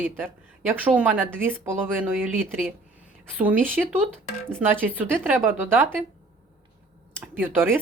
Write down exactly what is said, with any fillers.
літр. Якщо у мене дві з половиною літри суміші тут, значить сюди треба додати півтори